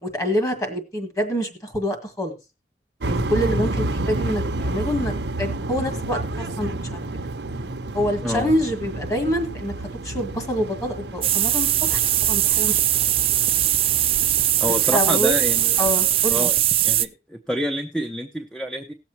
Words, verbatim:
وتقلّبها تقليبتين، بجد مش بتاخد وقت خالص، أنت كل اللي ممكن تحتاجه إنك تعمله إنك ت هو نفس الوقت بتاع الساندوتش على فكرة، هو آه. الchallenge بيبقى دايمًا في إنك هتبشر بصل وبطاط وط وطماطم الصبح، طبعًا دي حاجة مش هو الصراحة ده يعني آه، قُل آه، لي. يعني الطريقة اللي أنتِ اللي أنتِ بتقولي عليها دي